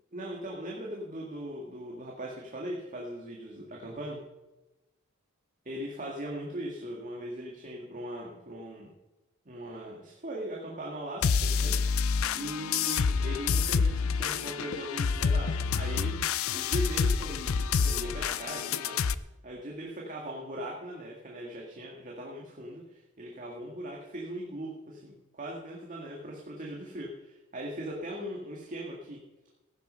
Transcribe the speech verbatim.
Não, então, lembra do, do, do, do rapaz que eu te falei, que faz os vídeos acampando? Ele fazia muito isso. Uma vez ele tinha ido para uma, pra um, uma... foi acampar no Alasca, e ele tinha encontrado isso lá. Aí o dia dele foi, ele cara, aí o dia dele foi cavar um buraco na neve, porque a neve já tinha, já estava muito funda. Ele cavou um buraco e fez um iglu, assim, quase dentro da neve para se proteger do frio. Aí ele fez até um, um esquema que